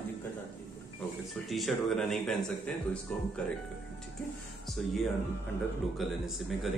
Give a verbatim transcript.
दिक्कत आती है। ओके, सो टी शर्ट वगैरह नहीं पहन सकते हैं तो इसको हम करेक्ट करेंगे, ठीक है। सो ये अंडर लोकल एनेस्थीसिया में करेंगे।